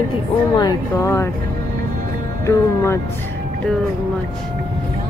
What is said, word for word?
Oh my god, too much, too much.